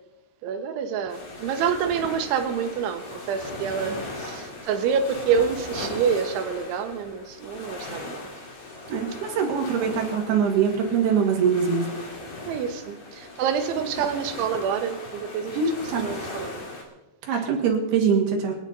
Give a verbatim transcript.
Agora já... Mas ela também não gostava muito, não. Confesso que ela fazia porque eu insistia e achava legal, né? Mas não gostava muito. É, mas é bom aproveitar que ela tá novinha para aprender novas línguas mesmo. É isso. Falar nisso, eu vou buscar ela na escola agora. E depois a gente continua falando. Ah, tranquilo. Beijinho. Tchau, tchau.